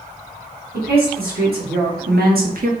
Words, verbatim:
He paced the streets of York, a man superior